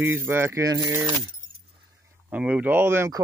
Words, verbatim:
He's back in here. I moved all them cars.